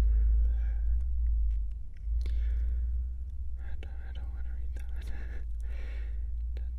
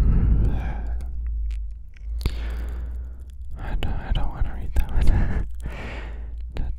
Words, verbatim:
I don't, I don't want to read that one.